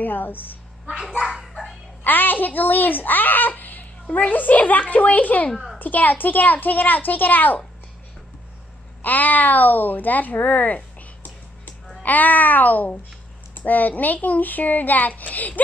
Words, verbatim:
house. Ah, hit the leaves. Ah! Emergency evacuation! Take it out, take it out, take it out, take it out. Ow, that hurt. Ow. But making sure that